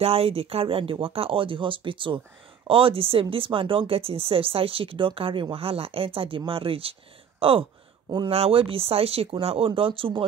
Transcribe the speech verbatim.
die, they carry and they waka all the hospital. All the same, this man don't get himself side chick, don't carry wahala enter the marriage. Oh, una we be side chick, una own don't too much.